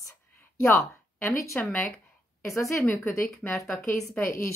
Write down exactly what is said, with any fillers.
Ja, említsem meg, ez azért működik, mert a kézbe is